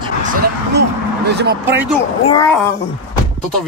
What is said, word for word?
sedm, no, ježiš, ma prejdu. Toto